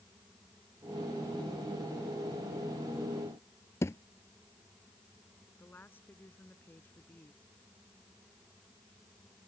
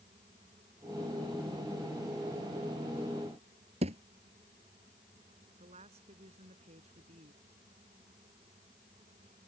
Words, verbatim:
The last figures on the page were these.